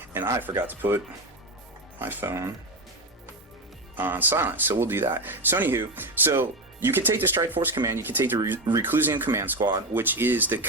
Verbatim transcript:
And I forgot to put my phone on silent, so we'll do that. So anywho, so you can take the Strike Force command, you can take the Re Reclusium Command Squad, which is the